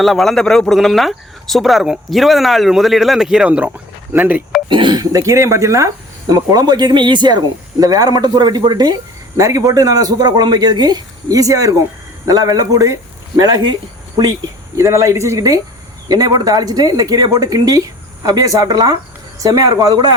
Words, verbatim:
நல்லா வளர்ந்த பிறகு பிடுங்கணும்னா சூப்பராக இருக்கும். இருபது நாள் முதலீடில் இந்த கீரை வந்துடும். நன்றி. இந்த கீரையும் பார்த்தீங்கன்னா நம்ம குழம்பு வைக்கிறதுக்குமே ஈஸியாக இருக்கும். இந்த வேறு மட்டும் தூர வெட்டி போட்டுட்டு நறுக்கி போட்டு நல்லா சூப்பராக குழம்பு வைக்கிறதுக்கு ஈஸியாக இருக்கும். நல்லா வெள்ளைப்பூடு, மிளகு, புளி இதை நல்லா இடிச்சு வச்சுக்கிட்டு எண்ணெய் போட்டு தாளிச்சிட்டு இந்த கீரையை போட்டு கிண்டி அப்படியே சாப்பிட்றலாம். செம்மையாக இருக்கும். அது கூட